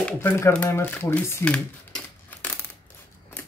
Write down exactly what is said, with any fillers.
open करने में थोड़ी सी